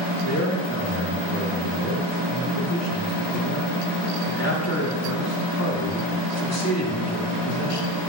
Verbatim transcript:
They are encountering growth and provisions. After at first trouble, succeeded in getting possession.